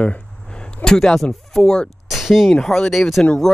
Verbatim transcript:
two thousand fourteen Harley Davidson